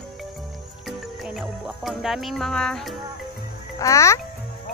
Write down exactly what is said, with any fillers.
Kaya naubo ako. Ang daming mga... Ah?